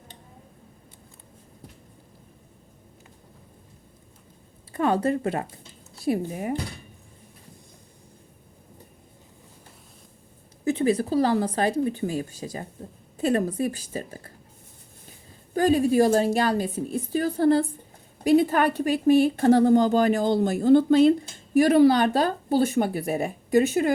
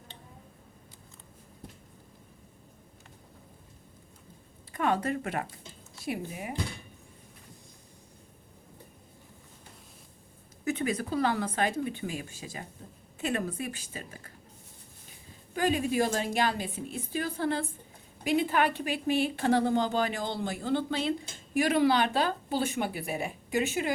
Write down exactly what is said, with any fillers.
Kaldır bırak. Şimdi ütü bezi kullanmasaydım ütüme yapışacaktı. Telamızı yapıştırdık. Böyle videoların gelmesini istiyorsanız beni takip etmeyi, kanalıma abone olmayı unutmayın. Yorumlarda buluşmak üzere. Görüşürüz.